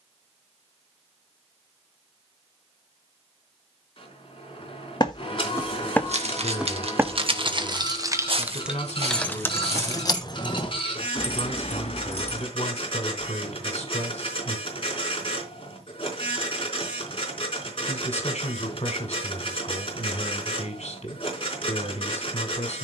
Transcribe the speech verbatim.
These discussions were precious to me, in her engaged state, realities, and